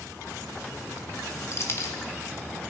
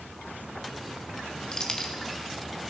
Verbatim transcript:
(no speech)